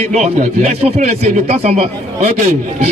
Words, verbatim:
Non, laisse mon frère essayer, le temps s'en va. Ok.